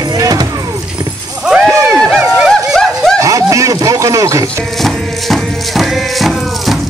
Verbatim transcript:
Haat bier op hoge loker.